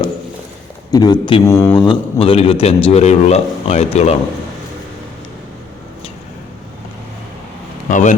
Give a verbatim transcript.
ഇരുപത്തി മൂന്ന് മുതൽ ഇരുപത്തി അഞ്ച് വരെയുള്ള ആയത്തുകളാണ്. അവൻ